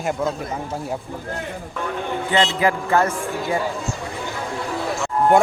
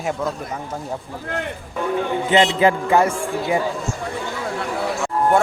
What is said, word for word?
I have brought the bang bang ya. Get get guys get.